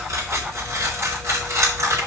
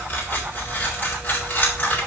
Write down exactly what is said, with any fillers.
(no speech)